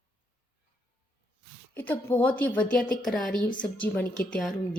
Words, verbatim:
ਇਹ ਤਾਂ ਬਹੁਤ ਹੀ ਵਧੀਆ ਤੇ ਕਰਾਰੀ ਸਬਜ਼ੀ ਬਣ ਕੇ ਤਿਆਰ ਹੁੰਦੀ